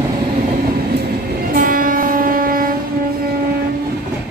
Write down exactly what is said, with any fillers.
(no speech)